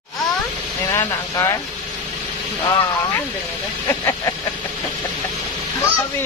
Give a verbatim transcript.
Ờ. Này nè, nặng coi. Ờ.